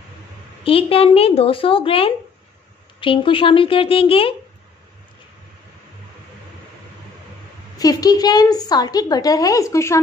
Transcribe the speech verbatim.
एक पैन में दो सौ ग्राम क्रीम को शामिल कर देंगे। पचास ग्राम साल्टेड बटर है, इसको शामिल